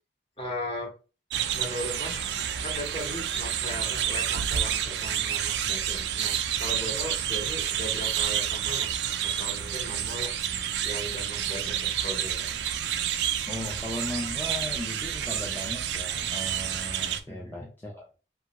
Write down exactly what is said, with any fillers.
Eee, menurut Mas, kan tadi tadi novel, selain novel yang pertama Mas baca. Nah, kalau boleh tahu sejauh ini udah berapa novel Mas? Atau mungkin novel yang udah Mas baca ya, kalau boleh tahu? Oh, kalau novel jujur nggak banyak ya. Uh, saya baca